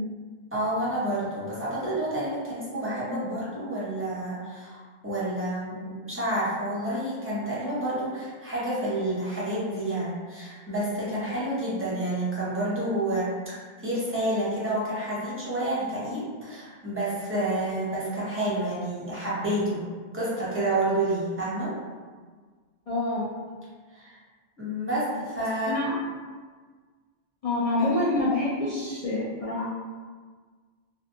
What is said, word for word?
اه وانا برضو، بس اعتقد ان هو تقريبا كان اسمه بحبك برضو، ولا ولا مش عارفة والله، كان تقريبا برضو حاجة في الحاجات دي يعني. بس كان حلو جدا يعني، كان برضو في رسالة كده، هو كان حزين شوية يعني، كئيب. بس بس كان حلو يعني، حبيته. قصة كده برضو ليه، فاهمة؟ اه. بس ف بس انا اه انا عموما ما بحبش بصراحة